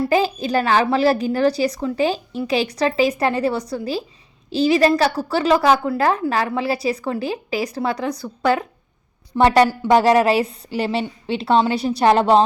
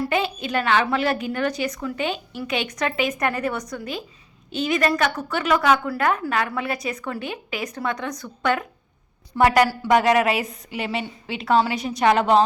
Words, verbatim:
అంటే ఇట్లా నార్మల్గా గిన్నెలో చేసుకుంటే ఇంకా ఎక్స్ట్రా టేస్ట్ అనేది వస్తుంది. ఈ విధంగా కుక్కర్లో కాకుండా నార్మల్గా చేసుకోండి, టేస్ట్ మాత్రం super. Mutton, bagara rice, lemon వీటి కాంబినేషన్ చాలా బాగుంది.